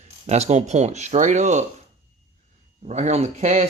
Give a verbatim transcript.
That's going to point straight up right here on the cast